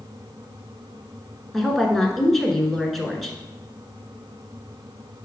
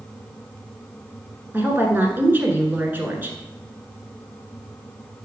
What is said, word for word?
I hope I've not injured you, Lord George.